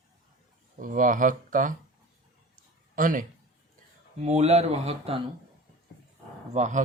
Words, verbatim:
વાહકતા અને મોલાર વાહકતાનું વાહક